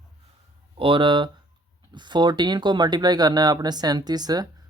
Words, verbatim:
और फोर्टीन को मल्टीप्लाई करना है आपने सैंतीस